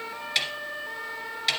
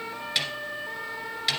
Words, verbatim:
(no speech)